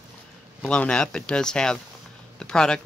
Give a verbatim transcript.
blown up. It does have the product